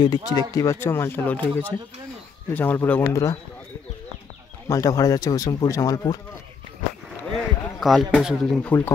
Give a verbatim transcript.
দিচ্ছি, দেখতেই পাচ্ছ মালটা লোড হয়ে গেছে জামালপুরে বন্ধুরা। মালটা ভাড়া যাচ্ছে কুসুমপুর জামালপুর। কাল পরশু দুদিন ফুল